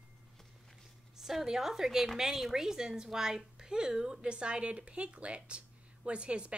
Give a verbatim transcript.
So the author gave many reasons why Pooh decided Piglet was his